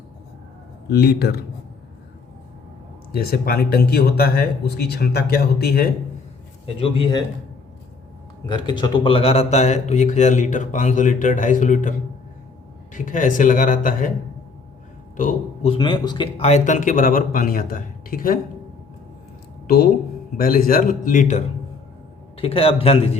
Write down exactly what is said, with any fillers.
Litre. जैसे पानी टंकी होता है उसकी क्षमता क्या होती है, जो भी है घर के छतों पर लगा रहता है तो एक हज़ार लीटर, पाँच सौ लीटर, ढाई सौ लीटर, ठीक है, ऐसे लगा रहता है तो उसमें उसके आयतन के बराबर पानी आता है, ठीक है, तो बयालीस हज़ार लीटर, ठीक है। आप ध्यान दीजिए।